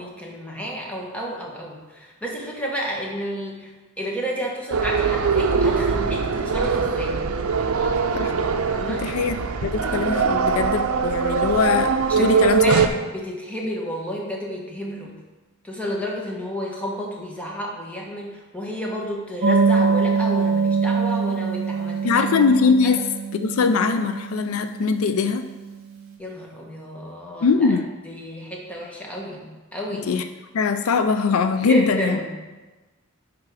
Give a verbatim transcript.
كان معاه أو، أو، أو، أو. بس الفكرة بقى إن ال الغيرة دي هتوصل معاك لحد فين وهتخلّيك تتصرّف إزاي. والله دي حقيقة، بجد كلام بجد يعني اللي هو تقولي كلام صح. بتتهبل والله بجد بيتهبلوا، توصل لدرجة إن هو يخبّط ويزعّق ويعمل، وهي برضه ترزّع ولأ وأنا ما ليش دعوة وأنا وأنت عملت أنتِ عارفة كذا. إن في ناس بيوصل معاها مرحلة إنها تمِد إيديها؟ يا نهار أبيض! لأ إمم. دي حتّة وحشة أوي، أوي. دي حاجة صعبة جدًا. جدًا.